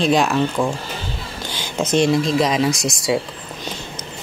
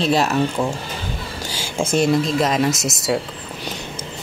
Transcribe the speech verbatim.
higaan ko. Tapos yun ang higaan ng sister ko.